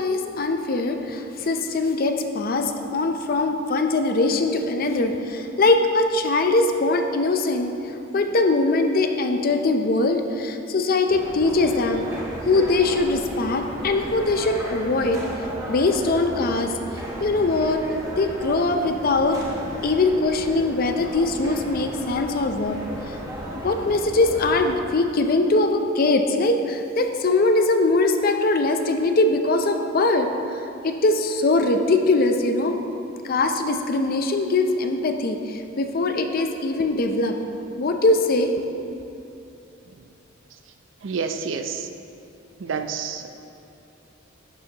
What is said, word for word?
This unfair system gets passed on from one generation to another. Like a child is born innocent, but the moment they enter the world, society teaches them who they should respect and who they should avoid based on caste. You know what? They grow up without even questioning whether these rules make sense or what. What messages are we giving to our kids? Like that someone deserves more respect or less dignity because of birth. It is so ridiculous, you know. Caste discrimination kills empathy before it is even developed. What do you say? Yes, yes. That's